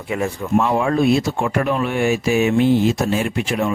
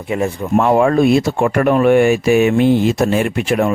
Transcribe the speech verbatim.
Okay let's go. మా వాళ్ళు ఈత కొట్టడంలో అయితే ఏమి, ఈత నేర్పించడం